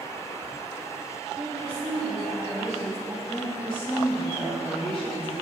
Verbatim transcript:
Receiving declarations and receiving declarations.